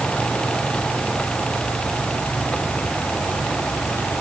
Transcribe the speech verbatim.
(no speech)